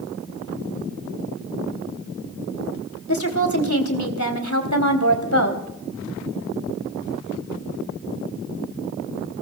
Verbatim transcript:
Mister Fulton came to meet them and help them on board the boat.